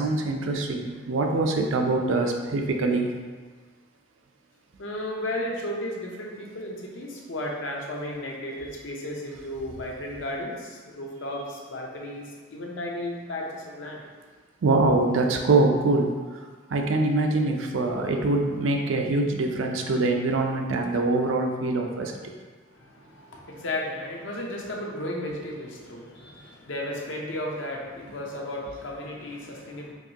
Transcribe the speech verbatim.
Sounds interesting. What was it about uh, specifically? Uh, well, it showcased different people in cities who are transforming neglected spaces into vibrant gardens, rooftops, balconies, even tiny patches of land. Wow, that's cool. Cool. I can imagine if uh, it would make a huge difference to the environment and the overall feel of a city. Exactly, and it wasn't just about growing vegetables, though. There was plenty of that. It was about community sustainability.